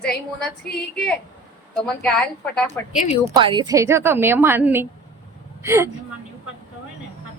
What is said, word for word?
જઈમું નથી કે તો મને ગાલ ફટાફટ કેવી ઉપાડી થઈ જો તો મહેમાનની મહેમાનની ઉપાડી તો હોય ને